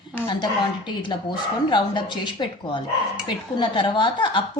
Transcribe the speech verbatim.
అంత క్వాంటిటీ ఇట్లా పోసుకొని రౌండ్ అప్ చేసి పెట్టుకోవాలి. పెట్టుకున్న తర్వాత అప్పుడు